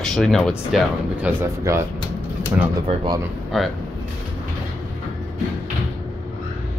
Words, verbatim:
Actually, no, it's down because I forgot. Went on the very bottom. All right.